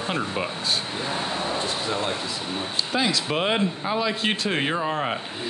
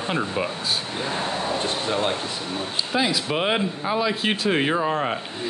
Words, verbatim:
Hundred bucks. Yeah, just because I like you so much. Thanks, bud. I like you too. You're all right.